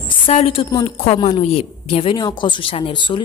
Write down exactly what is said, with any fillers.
Salut tout le monde, comment nous y est? Bienvenue encore sur Channel Solution.